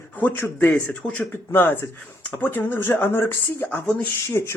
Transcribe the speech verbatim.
хочу десять, хочу п'ятнадцять, а потім в них вже анорексія, а вони ще